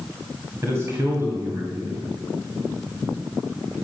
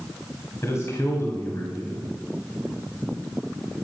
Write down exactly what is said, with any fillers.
It has killed me repeatedly.